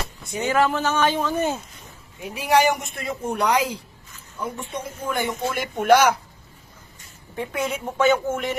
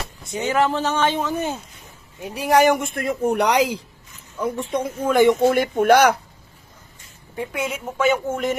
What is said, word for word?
Sinira mo na nga yung ano eh. Hindi nga yung gusto yung kulay. Ang gusto kong kulay, yung kulay pula. Pipilit mo pa yung kulay na